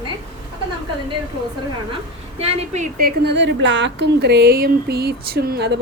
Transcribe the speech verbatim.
അപ്പം നമുക്കതിൻ്റെ ഒരു ക്ലോസർ കാണാം. ഞാനിപ്പോൾ ഇട്ടേക്കുന്നത് ഒരു ബ്ലാക്കും ഗ്രേയും പീച്ചും അതുപോലെ